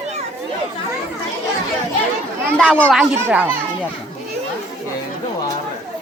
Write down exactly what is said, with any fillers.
வாங்கிட்டு